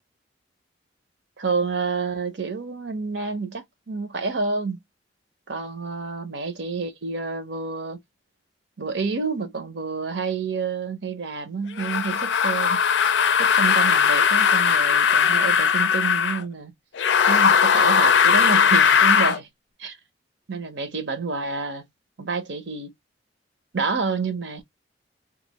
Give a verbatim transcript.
Thường, ờ, kiểu anh Nam thì chắc khỏe hơn, còn ờ, mẹ chị thì ờ, vừa vừa yếu mà còn vừa hay ờ, hay làm á, hay hay thích ờ, thích chăm công làm việc á, xong rồi còn hay overthinking nữa, nên là nó là một cái tổ hợp của rất là nhiều vấn đề, nên là mẹ chị bệnh hoài à. Còn ba chị thì đỡ hơn, nhưng mà